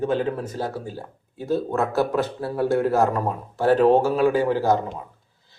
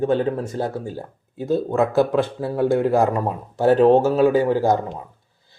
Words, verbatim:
ഇത് പലരും മനസ്സിലാക്കുന്നില്ല. ഇത് ഉറക്കപ്രശ്നങ്ങളുടെ ഒരു കാരണമാണ്, പല രോഗങ്ങളുടെയും ഒരു കാരണമാണ്.